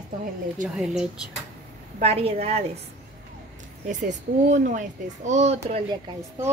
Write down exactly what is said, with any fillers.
Esto es helecho. Los helechos. Variedades. Ese es uno, este es otro, el de acá es otro.